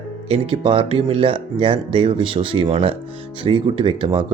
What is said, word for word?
എനിക്ക് പാർട്ടിയുമില്ല, ഞാൻ ദൈവവിശ്വാസിയുമാണ്, ശ്രീകുട്ടി വ്യക്തമാക്കുന്നു.